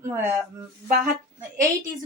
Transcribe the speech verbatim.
বা হাত এই টিচ